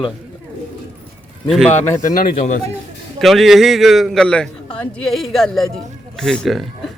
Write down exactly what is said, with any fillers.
ਨਹੀਂ ਮਾਰਨਾ ਸੀ ਤਿੰਨਾਂ ਨੂੰ ਚਾਹੁੰਦਾ ਸੀ। ਕਿਉਂ ਜੀ ਇਹੀ ਗੱਲ ਹੈ? ਹਾਂਜੀ ਇਹੀ ਗੱਲ ਹੈ ਜੀ। ਠੀਕ ਹੈ।